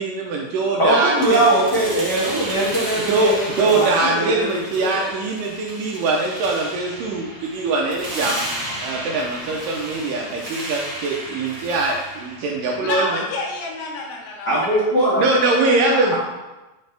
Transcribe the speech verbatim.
nhưng mà cho đàn cho cho đàn cái mình kia ý nên tiếng đi qua đấy cho là cái tu cái đi qua đấy giảm cái này mình cho cho mấy địa cái chỉ cái cái mình kia trên dọc luôn đấy. À, no no we have